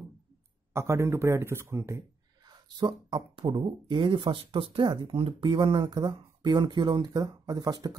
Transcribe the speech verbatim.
According to priority చూసుకుంటే. So అప్పుడు ఏది ఫస్ట్ వస్తే అది ముందు పీ వన్ కదా, పీ వన్ క్యూలో ఉంది కదా, అది ఫస్ట్